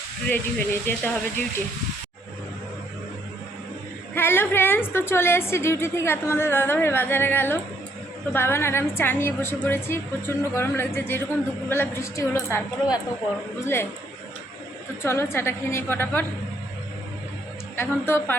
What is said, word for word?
Ready হয়ে নিয়ে যেতে হবে ডিউটি। হ্যালো ফ্রেন্ডস, তো চলে এসেছি ডিউটি থেকে। আর তোমাদের দাদাভাই বাজারে গেল, তো বাবান আর আমি চা নিয়ে বসে পড়েছি। প্রচণ্ড গরম লাগছে, যেরকম দুপুরবেলা বৃষ্টি হলো তারপরেও এত গরম, বুঝলে। তো চলো চাটা খেয়ে নিই পটাপট। এখন তো